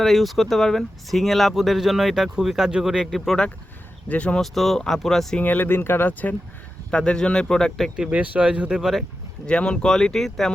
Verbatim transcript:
আপনারা ইউজ করতে পারবেন। সিঙ্গেল আপুদের জন্য এটা খুবই কার্যকরী একটি প্রোডাক্ট। যে সমস্ত আপুরা সিঙ্গেলে দিন কাটাচ্ছেন তাদের জন্য এই প্রোডাক্টটা একটি বেস্ট চয়েস হতে পারে। যেমন কোয়ালিটি তেমন